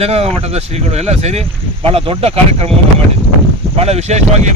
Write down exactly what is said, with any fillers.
ಸಿದ್ಧಗಂಗಾ ಮಠದ ಶ್ರೀಗಳು ಎಲ್ಲ ಸೇರಿ ಭಾಳ ದೊಡ್ಡ ಕಾರ್ಯಕ್ರಮವನ್ನು ಮಾಡಿದ್ರು. ಭಾಳ ವಿಶೇಷವಾಗಿ